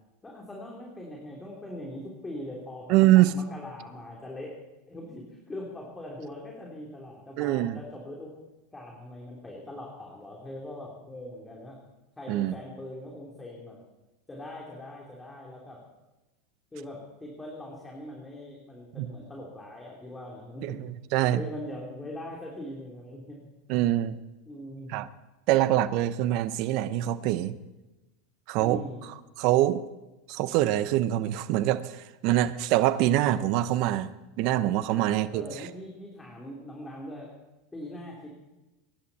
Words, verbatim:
แล้วอาร์เซนอลไม่เป็นยังไงต้องเป็นอย่างนี้ทุกปีเลยพอมกรามาจะเละทุกทีคือแบบเปิดหัวก็จะดีตลอดแต่พอจะจบฤดูกาลทำไมมันเป๋ตลอดต่อวะเธอก็แบบงงเหมือนกันนะใครเป็นแฟนปืนก็คงเซ็งแบบจะได้จะได้จะได้แล้วแบบคือแบบทริปเปิลรองแชมป์มันไม่มันเป็นเหมือนตลกร้ายอ่ะที่ว่ามันใช่มันยังไม่ได้สักทีนึงอะไรอย่างเงี้ยอืมครับแต่หลักๆเลยคือแมนซีแหละที่เขาเป๋เขาเขาเขาเกิดอะไรขึ้นก็ไม่รู้เหมือนกับมันนะแต่ว่าปีหน้าผมว่าเขามาปีหน้าผมว่าเขามาแน่คือพี่พี่ถามน้องน้ำด้วยปีหน้าคิด